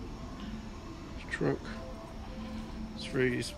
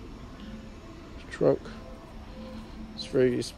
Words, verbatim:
truck. It's very